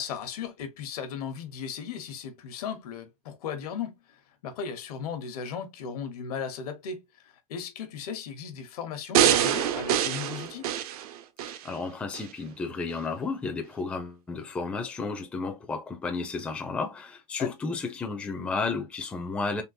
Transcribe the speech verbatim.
Ça rassure et puis ça donne envie d'y essayer. Si c'est plus simple, pourquoi dire non? Mais après, il y a sûrement des agents qui auront du mal à s'adapter. Est-ce que tu sais s'il existe des formations pour eux avec les nouveaux outils? Alors en principe, il devrait y en avoir. Il y a des programmes de formation justement pour accompagner ces agents-là, Ouais. surtout ceux qui ont du mal ou qui sont moins à l'aise